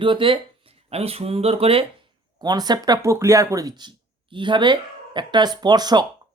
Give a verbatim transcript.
ভিডিওতে আমি সুন্দর করে কনসেপ্টটা পুরো ক্লিয়ার করে দিচ্ছি কীভাবে একটা স্পর্শক